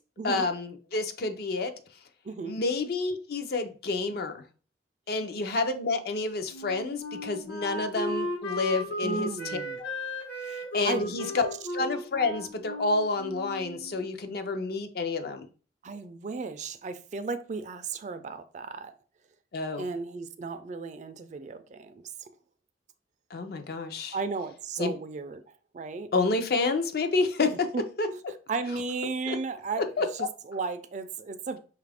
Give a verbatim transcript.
Mhm. Um, this could be it. Mhm. Maybe he's a gamer, and you haven't met any of his friends because none of them live in his town. Mm. And I he's got a ton of friends, but they're all online, so you could never meet any of them. I wish. I feel like we asked her about that, Oh. and he's not really into video games. Oh my gosh. I know it's so May weird, right? OnlyFans, maybe? I mean, I it's just like, it's it's a